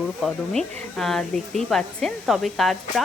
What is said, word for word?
কদমে দেখতেই পাচ্ছেন। তবে কাজ